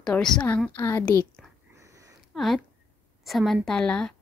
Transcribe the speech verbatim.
factors ang adik. At samantala,